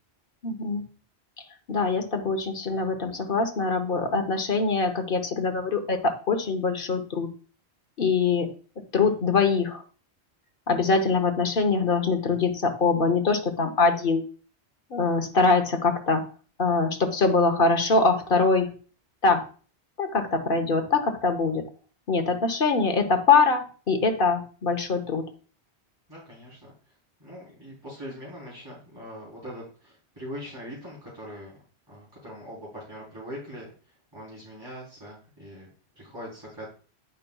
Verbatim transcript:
Мгм. Да, я с тобой очень сильно в этом согласна. Рабо отношения, как я всегда говорю, это очень большой труд. И труд двоих. Обязательно в отношениях должны трудиться оба. Не то, что там один э, старается как-то, э, чтобы все было хорошо, а второй так, так как-то пройдет, так как-то будет. Нет, отношения это пара, и это большой труд. Да, конечно. Ну, и после измены начинает а, вот этот привычный ритм, который, а, к которому оба партнера привыкли, он не изменяется, и приходится